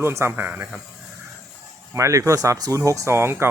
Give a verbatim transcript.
ร่วมซ้ำหานะครับหมายเลขโทรศัพท์ศูนย์หกสอง เก้า